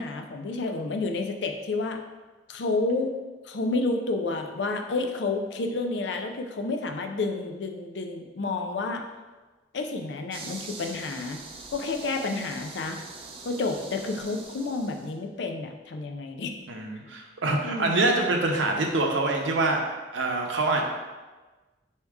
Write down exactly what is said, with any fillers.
หาของพี่ชายอุ่นมันอยู่ในสเต็ปที่ว่าเขาเขาไม่รู้ตัวว่าเอ้ยเขาคิดเรื่องนี้แล้วแล้วคือเขาไม่สามารถดึงดึงดึงมองว่าไอ้สิ่งนั้นน่ะมันคือปัญหาก็แค่แก้ปัญหาซะก็จบแต่คือเขาเขามองแบบนี้ไม่เป็นอ่ะทำยังไงดีอันนี้จะเป็นปัญหาที่ตัวเขาเองที่ว่าเออเขาอาจ